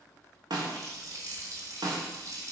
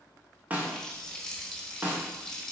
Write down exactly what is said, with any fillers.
(no speech)